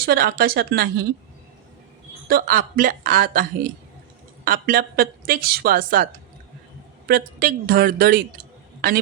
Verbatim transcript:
ईश्वर आकाशात नाही, तो आपल्या आत आहे. आपल्या प्रत्येक श्वासात, प्रत्येक धडधडीत